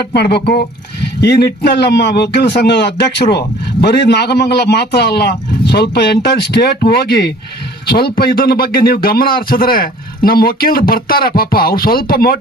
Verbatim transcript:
ಮಾಡಬೇಕು. ಈ ನಿಟ್ಟಿನಲ್ಲಿ ನಮ್ಮ ವಕೀಲ ಸಂಘದ ಅಧ್ಯಕ್ಷರು ಬರೀ ನಾಗಮಂಗಲ ಮಾತ್ರ ಅಲ್ಲ, ಸ್ವಲ್ಪ ಎಂಟೈರ್ ಸ್ಟೇಟ್ ಹೋಗಿ ಸ್ವಲ್ಪ ಇದನ್ನ ಬಗ್ಗೆ ನೀವು ಗಮನ ಹರಿಸಿದ್ರೆ ನಮ್ಮ ವಕೀಲರು ಬರ್ತಾರೆ ಪಾಪ, ಅವ್ರು ಸ್ವಲ್ಪ ಮೋಟ್